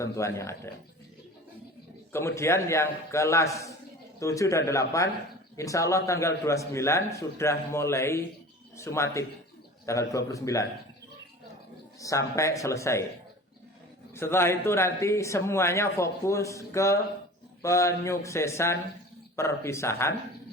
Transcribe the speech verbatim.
ketentuan yang ada. Kemudian yang kelas tujuh dan delapan, insya Allah tanggal dua puluh sembilan sudah mulai sumatif, tanggal dua puluh sembilan sampai selesai. Setelah itu nanti semuanya fokus ke penyuksesan perpisahan